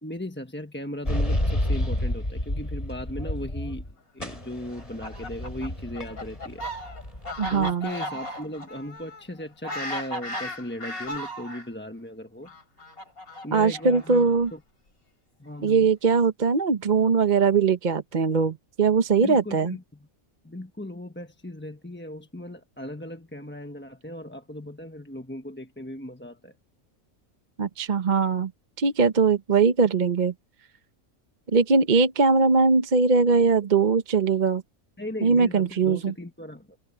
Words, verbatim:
मेरे हिसाब से यार कैमरा तो मतलब सबसे इम्पोर्टेंट होता है क्योंकि फिर बाद में ना वही ए, जो बना के देगा वही चीज़ें याद रहती है। तो उसके हाँ। हिसाब से मतलब हमको अच्छे से अच्छा कैमरा पर्सन लेना चाहिए मतलब कोई भी बाज़ार में अगर हो। तो मैं एक बार आजकल तो अपने दोस्तों हाँ, हाँ। ये क्या होता है ना, ड्रोन वगैरह भी लेके आते हैं लोग, क्या वो सही बिल्कुल, रहता है? बिल्कुल। बिल्कुल, वो बेस्ट चीज़ रहती है, उसमें मतलब अलग-अलग कैमरा एंगल आते हैं और आपको तो पता है फिर लोगों को देखने में भी मज़ा आता है। अच्छा हाँ, ठीक है, तो एक वही कर लेंगे। लेकिन एक कैमरामैन सही रहेगा या दो चलेगा? नहीं, नहीं, नहीं, मैं मेरे हिसाब से दो कंफ्यूज से हूँ। तीन तो आराम